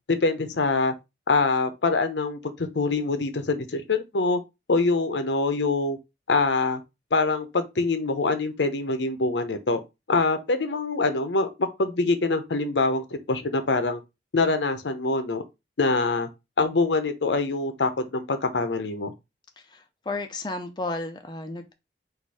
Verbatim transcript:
Depende sa, ah, paraan ng pagsusuri mo dito sa desisyon mo o yung ano, yung, ah, parang pagtingin mo kung ano yung puwedeng maging bunga nito. Ah, puwede mong ano, ma makapagbigay ka ng halimbawang sitwasyon na parang naranasan mo 'no, na ang bunga nito ay yung takot ng pagkakamali mo? For example, ah, nag